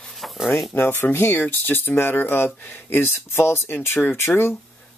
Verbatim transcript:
Alright, now from here it's just a matter of, is false and true true?